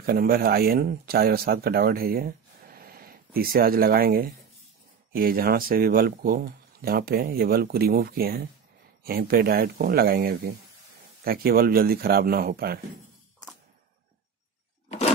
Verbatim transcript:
का नंबर है I N चार और सात का डायोड है ये। इसे आज लगाएंगे। ये जहाँ से भी बल्ब को, जहाँ पे ये बल्ब को रिमूव किए हैं, यहीं पे डायोड को लगाएंगे अभी, ताकि ये बल्ब जल्दी खराब ना हो पाए।